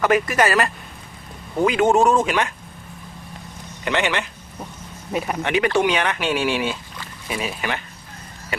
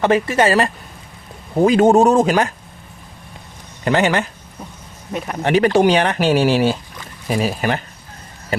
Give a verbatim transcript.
เข้าไปใกล้ๆใช่ไหมหูยดูดูดูเห็นไหมเห็นไหมเห็นไหมไม่ทันอันนี้เป็นตัวเมียนะนี่นี่นี่นี่นี่เห็นไหม